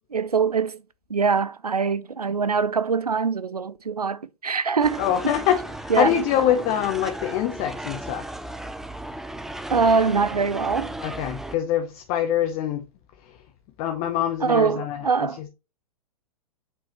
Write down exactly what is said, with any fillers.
It's a, it's, yeah, I, I went out a couple of times. It was a little too hot. Oh. Yeah. How do you deal with, um, like the insects and stuff? Uh, not very well. Okay, because they're spiders and uh, my mom's in oh, Arizona uh, and she's